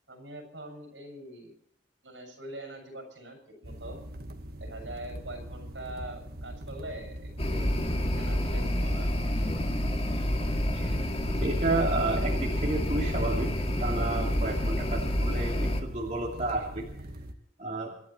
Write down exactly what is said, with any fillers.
আমি এখন এই মানে শরীরে এনার্জি পাচ্ছি না ঠিক মতো। দেখা যায় কয়েক ঘন্টা কাজ করলে একটু এনার্জি লেস মনে হয় আমার। এটা আ একদিক থেকে খুবই স্বাভাবিক। টানা কয়েক ঘন্টা কাজ করলে একটু দুর্বলতা আসবে। আ